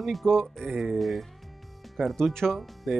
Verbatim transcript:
único eh, cartucho de